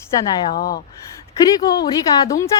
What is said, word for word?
잖아요. 그리고 우리가 농장